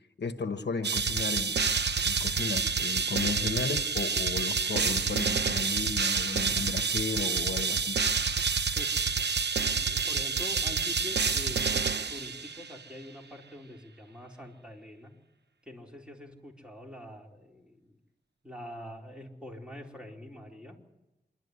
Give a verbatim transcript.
Esto lo suelen cocinar en, en cocinas eh, convencionales o, o los corros, lo suelen hacer en línea o en un brasero o algo así. Por ejemplo, hay sitios eh, turísticos, aquí hay una parte donde se llama Santa Elena, que no sé si has escuchado la, la, el poema de Efraín y María.